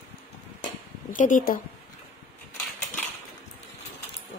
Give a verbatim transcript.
Ika dito.